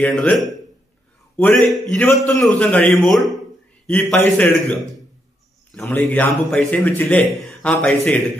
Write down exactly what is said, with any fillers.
ചെയ്യേണ്ടത് ഒരു ഇരുപത്തൊന്ന് ദിവസം കഴിയുമ്പോൾ ഈ പൈസ എടുക്കുക. നമ്മൾ ഈ ഗ്രാമ്പു പൈസയും വെച്ചില്ലേ, ആ പൈസ എടുക്കുക.